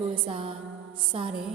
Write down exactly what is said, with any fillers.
ကိုစားစားတယ်